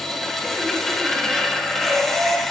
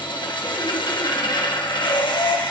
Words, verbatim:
(no speech)